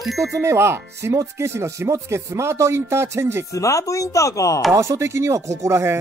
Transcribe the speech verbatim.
一つ目は、下野市の下野スマートインターチェンジ。スマートインターか。場所的にはここら辺。